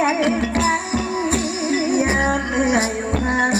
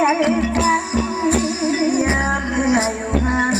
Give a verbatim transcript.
อยากเหนื่อย